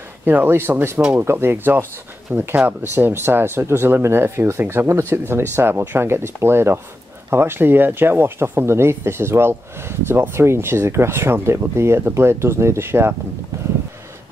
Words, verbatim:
you know, at least on this mower we've got the exhaust and the carb at the same size, so it does eliminate a few things. I'm going to tip this on its side and we'll try and get this blade off. I've actually uh, jet washed off underneath this as well. There's about three inches of grass around it, but the, uh, the blade does need a sharpen.